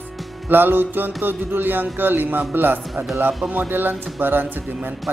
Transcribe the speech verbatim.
Lalu contoh judul yang ke lima belas adalah pemodelan sebaran sedimen pada